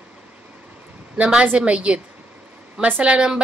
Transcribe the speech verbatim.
नमाज मय्यत। मसला नंबर